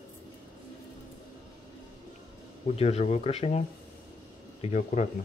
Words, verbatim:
Удерживаю украшение и аккуратно